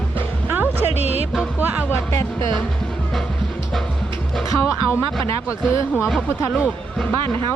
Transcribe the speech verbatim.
เอาเฉลีปุ๊กว่าเอาว่าแปดเตอร์เขาเอามาประดับก็คือหัวพระพุทธรูปบ้านเฮา